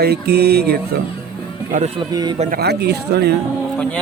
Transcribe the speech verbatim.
Baiki gitu. Harus lebih banyak lagi sebetulnya. Pokoknya